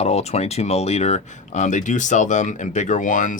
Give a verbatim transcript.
bottle, twenty-two milliliter. Um, they do sell them in bigger ones.